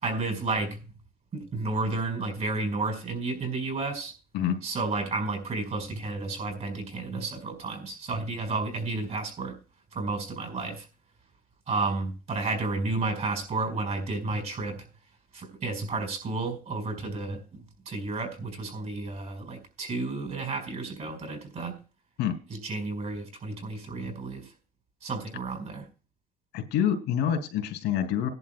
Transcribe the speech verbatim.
I live like northern, like very north in U in the U S. Mm-hmm. So like I'm like pretty close to Canada, so I've been to Canada several times. So I need, I've always I needed a passport for most of my life. Um, but I had to renew my passport when I did my trip for, as a part of school over to the to Europe, which was only uh, like two and a half years ago that I did that. Hmm. It's January of twenty twenty-three, I believe, something around there. I do, you know, it's interesting. I do